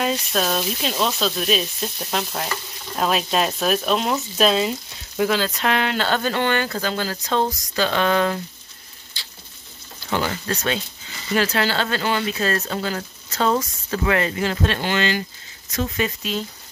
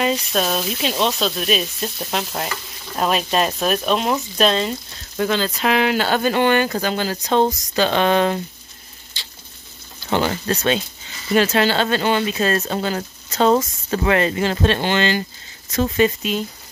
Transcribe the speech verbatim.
So you can also do this. This is the fun part. I like that. So it's almost done. We're going to turn the oven on because I'm going to toast the, uh, hold on, this way. We're going to turn the oven on because I'm going to toast the bread. We're going to put it on two fifty.